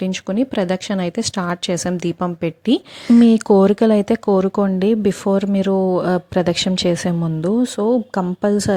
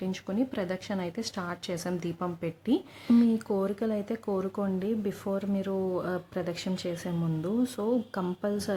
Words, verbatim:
ముట్టించుకుని ప్రదక్షిణ అయితే స్టార్ట్ చేసాం దీపం పెట్టి. మీ కోరికలు అయితే కోరుకోండి బిఫోర్ మీరు ప్రదక్షిణ చేసే ముందు. So compulsory